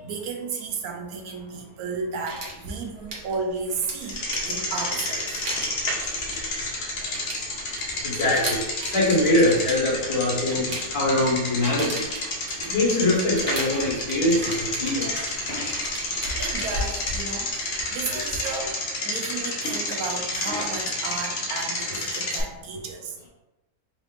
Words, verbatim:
They can see something in people that we don't always see in ourselves. Exactly. It's like a mirror held up to us in our own humanity. It makes us reflect our own experiences and feelings. It does, you know. This is uh, making me think about how much art and literature can teach us.